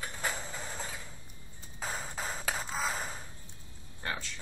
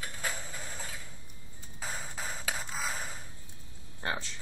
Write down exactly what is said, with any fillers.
Ouch.